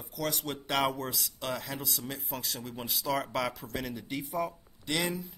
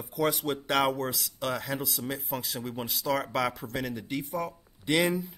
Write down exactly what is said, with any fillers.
Of course, with our uh, handle submit function, we want to start by preventing the default. Then